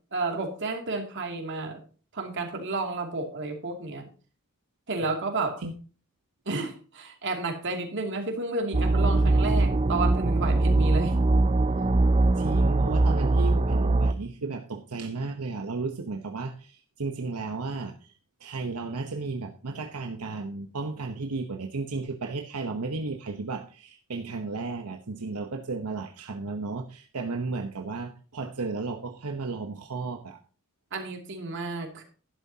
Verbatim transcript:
เอ่อระบบแจ้งเตือนภัยมาทำการทดลองระบบอะไรพวกเนี้ย เห็นแล้วก็แบบ จริง แอบหนักใจนิดนึงนะที่เพิ่งจะมีการทดลองครั้งแรกตอนแผ่นดินไหวไม่เห็นมีเลย จริง เพราะว่าตอนนั้นที่อยู่แผ่นดินไหวนี่คือแบบตกใจมากเลยอะ เรารู้สึกเหมือนกับว่า จริง ๆ แล้วอะไทยเราน่าจะมีแบบมาตรการการป้องกันที่ดีกว่านี้ จริง ๆ คือประเทศไทยเราไม่ได้มีภัยพิบัติเป็นครั้งแรกอะ จริง ๆ เราก็เจอมาหลายครั้งแล้วเนาะ แต่มันเหมือนกับว่า พอเจอแล้วเราก็ค่อยมาล้อมคอกอะ อันนี้จริงมาก